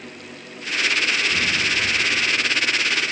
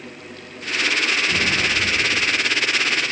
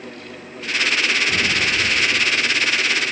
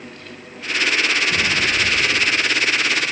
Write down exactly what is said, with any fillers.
(no speech)